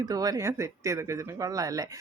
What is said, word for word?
ഇതുപോലെ ഞാൻ സെറ്റ് ചെയ്തൊക്കെ വെച്ചിട്ടുണ്ട്. കൊള്ളാം അല്ലേ?